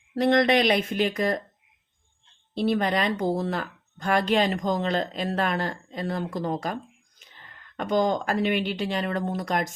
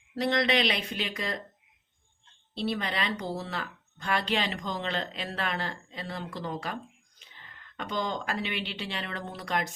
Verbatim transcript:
നിങ്ങളുടെ ലൈഫിലേക്ക് ഇനി വരാൻ പോകുന്ന ഭാഗ്യാനുഭവങ്ങൾ എന്താണ് എന്ന് നമുക്ക് നോക്കാം. അപ്പോൾ അതിന് വേണ്ടിയിട്ട് ഞാനിവിടെ മൂന്ന് കാർഡ്സ്